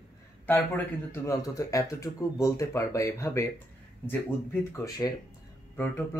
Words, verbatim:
তারপরে কিন্তু তুমি অন্তত এতটুকু বলতে পারবা এভাবে যে উদ্ভিদ কোষের প্রোটোপ্লাজম